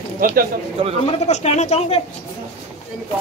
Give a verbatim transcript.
अमृत कुछ कहना चाहोगे?